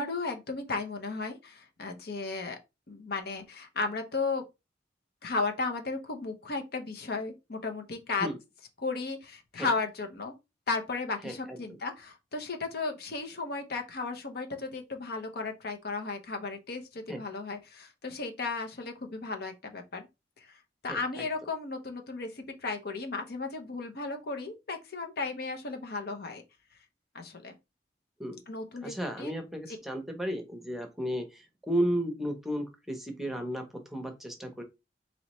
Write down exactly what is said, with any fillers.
আমারও একদমই তাই মনে হয় আ যে মানে আমরা তো খাওয়াটা আমাদের খুব মুখ্য একটা বিষয়। মোটামুটি কাজ হুম। করি হ্যাঁ। খাওয়ার জন্য। তারপরে বাকি হ্যাঁ, সব একদম। চিন্তা। তো সেটা য সেই সময়টা খাওয়ার সময়টা যদি একটু ভালো করার ট্রাই করা হয়, খাবারের টেস্ট যদি হ্যাঁ। ভালো হয়, তো সেইটা আসলে খুবই ভালো একটা ব্যাপার। তো হ্যাঁ, আমি একদম। এরকম নতুন, নতুন রেসিপি ট্রাই করি। মাঝে, মাঝে ভুল-ভালও করি। মেক্সিমাম টাইমে আসলে ভালো হয় আসলে। হুম। নতুন আচ্ছা রেসিপি আমি আপনার জি। কাছে জানতে পারি যে আপনি কোন নতুন রেসিপি রান্না প্রথম বার চেষ্টা করে